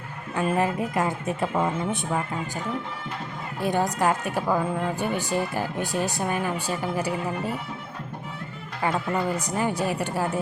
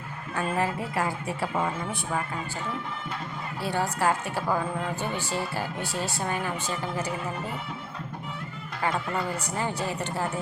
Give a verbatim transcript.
అందరికీ కార్తీక పౌర్ణమి శుభాకాంక్షలు. ఈరోజు కార్తీక పౌర్ణమి రోజు విశేష విశేషమైన అభిషేకం జరిగిందండి. కడపలో వెలిసిన విజయదుర్గాదేవి